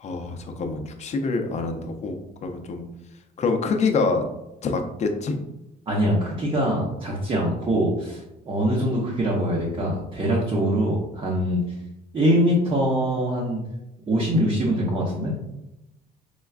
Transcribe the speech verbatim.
아, 잠깐만, 육식을 안 한다고? 그러면 좀, 그럼 크기가 작겠지? 아니야, 크기가 작지 않고 어느 정도 크기라고 해야 될까? 대략적으로 한 일 미터 한 오십, 육십은 될 것 같은데?